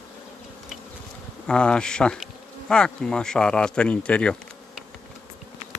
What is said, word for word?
Așa. Acum așa arată în interior.